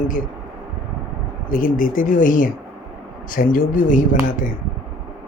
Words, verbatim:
के, लेकिन देते भी वही हैं, संजोग भी वही बनाते हैं।